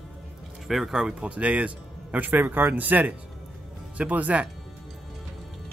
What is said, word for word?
What your favorite card we pulled today is, and what your favorite card in the set is. Simple as that.